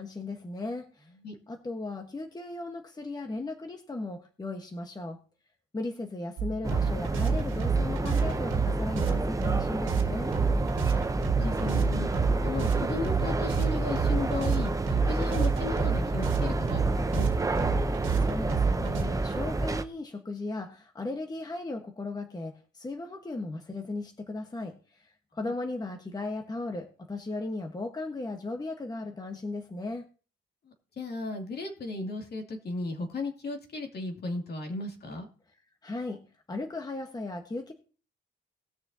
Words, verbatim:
安心ですね。はい。あとは救急用の薬や連絡リストも用意しましょう。無理せず休める場所や帰れる動線も考えておいてください。安心ですね。わかりました。あの、子供が一緒に合宿の場合、他に持ち物で気をつけることはありますか？そうですね。消化にいい食事やアレルギー配慮を心がけ、水分補給も忘れずにしてください。子供には着替えやタオル、お年寄りには防寒具や常備薬があると安心ですね。あ、じゃあ、グループで移動するときに他に気をつけるといいポイントはありますか？はい。歩く速さや休憩